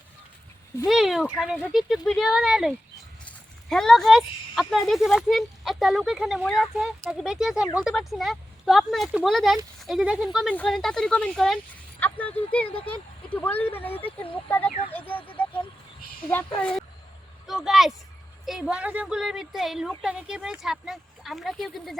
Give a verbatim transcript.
যে ওখানে একটা টিকটক ভিডিও বানালো। হ্যালো গাইস, আপনারা দেখতে পাচ্ছেন একটা লোক এখানে মরে আছে নাকি বেঁচে আছে আমি বলতে পারছি না, তো আপনারা একটু বলে দেন। এই যে দেখেন, কমেন্ট করেন, তাড়াতাড়ি কমেন্ট করেন। আপনারা যদি চেনে দেখেন একটু বলে দিবেন। এই যে দেখেন মুখটা দেখেন, এই যে যে দেখেন, এই যে আপনারা। তো গাইস, এই বন জঙ্গলের ভিতরে এই লোকটাকে কে মেরেছে আপনার আমরা কেউ কিন্তু